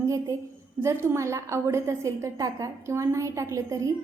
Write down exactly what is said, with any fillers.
घेते। जर तुम्हाला आवडत असेल तर टाका किंवा नाही टाकले तरी